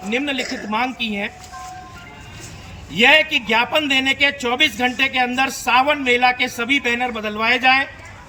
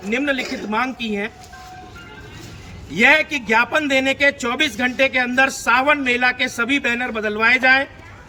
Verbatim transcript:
निम्नलिखित मांग की है। यह कि ज्ञापन देने के चौबीस घंटे के अंदर सावन मेला के सभी बैनर बदलवाए जाएं